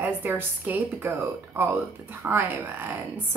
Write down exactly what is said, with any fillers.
as their scapegoat all of the time. And so